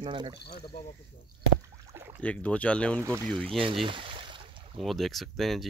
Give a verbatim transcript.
एक दो चालें उनको भी हुई हैं जी, वो देख सकते हैं जी।